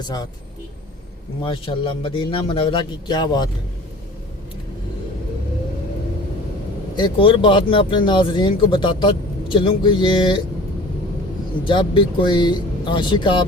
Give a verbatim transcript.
साथ माशाल्लाह Medina Munawwara की क्या बात है। एक और बात मैं अपने नाज़रीन को बताता चलूँ कि ये जब भी कोई आशिक आप